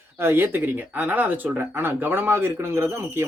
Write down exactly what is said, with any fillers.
ஏற்றுக்கிறீங்க. அதனால் அதை சொல்கிறேன். ஆனால் கவனமாக இருக்கணுங்கிறது தான் முக்கியம்.